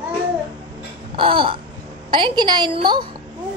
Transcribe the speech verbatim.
Ah, ayun, kinain mo?